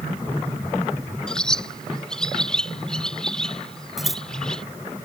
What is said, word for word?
(no speech)